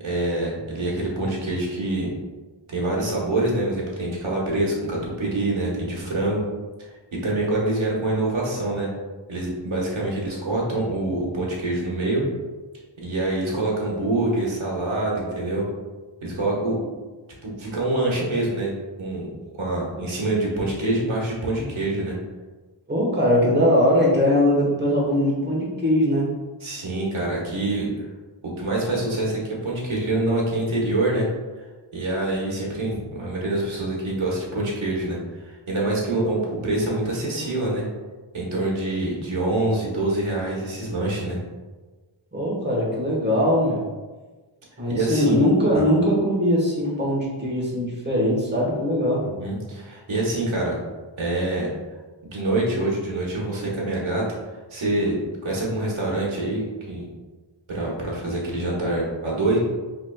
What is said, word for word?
É, ali aquele pão de queijo que tem vários sabores, né? Por exemplo, tem de calabresa com catupiry, né? Tem de frango. E também agora eles vieram com uma inovação, né? Eles, basicamente, eles cortam o, o pão de queijo no meio e aí eles colocam hambúrguer, salada, entendeu? Eles colocam, tipo, fica um lanche mesmo, né? Um, com a, em cima de pão de queijo e embaixo de pão de queijo, né? Pô, cara, que da hora. Então é um lugar que o pessoal come muito pão de queijo, né? Sim, cara, aqui o que mais faz sucesso aqui é pão de queijo, querendo ou não, aqui é interior, né? E aí sempre a maioria das pessoas aqui gosta de pão de queijo, né? Ainda mais que o, o preço é muito acessível, né? Em torno de, de onze doze reais esses lanches, né? Pô, cara, que legal, meu. Aí E sim, assim, nunca, ah, nunca comi assim pão de queijo assim diferente, sabe? Que legal. hum. E assim, cara, é, de noite, hoje de noite eu vou sair com a minha gata. Você conhece algum restaurante aí que, pra, pra fazer aquele jantar a dois?